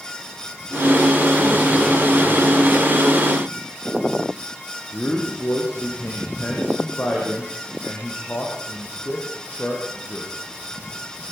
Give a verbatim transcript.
Drew's voice became tense and vibrant, and he talked in quick, sharp jerks.